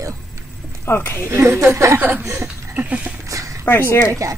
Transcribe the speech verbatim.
Okay. Right here.